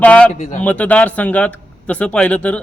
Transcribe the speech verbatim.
मतदारसंघात तसं पाहिलं तर